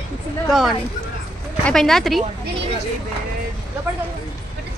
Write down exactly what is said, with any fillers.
Gone. Ay, pa yung three?